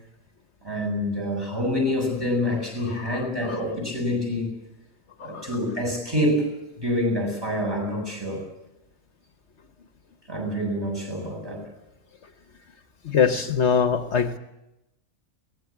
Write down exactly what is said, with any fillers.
and uh, how many of them actually had that opportunity uh, to escape during that fire, I'm not sure. I'm really not sure about that. Yes, no, I